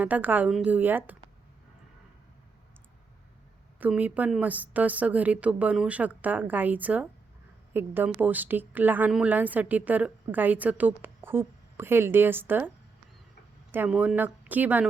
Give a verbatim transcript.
आता गाळून घेऊयात. तुम्ही पण मस्त असं घरी तूप बनवू शकता गाईचं, एकदम पौष्टिक. लहान मुलांसाठी तर गाईचं तूप खूप हेल्दी असतं, त्यामुळे नक्की बनवा.